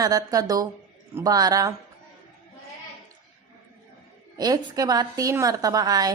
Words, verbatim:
अदद का दो, बारह। एक के बाद तीन मरतबा आए